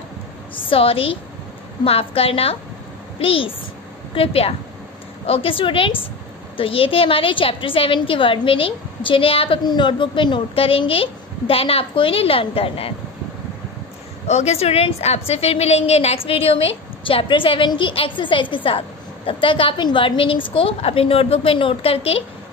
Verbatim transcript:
Sorry, माफ़ करना, please, कृपया। ओके स्टूडेंट्स, तो ये थे हमारे चैप्टर सेवन के वर्ड मीनिंग, जिन्हें आप अपनी नोटबुक में नोट करेंगे, देन आपको इन्हें लर्न करना है। ओके स्टूडेंट्स, आपसे फिर मिलेंगे नेक्स्ट वीडियो में चैप्टर सेवन की एक्सरसाइज के साथ। तब तक आप इन वर्ड मीनिंग्स को अपनी नोटबुक में नोट करके